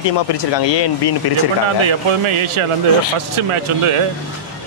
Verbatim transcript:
டீமா பிரிச்சிருக்காங்க, A and பின்னு பிரிச்சிருக்காங்க. எப்போதுமே ஏசியால இருந்து ஃபர்ஸ்ட் மேட்ச் வந்து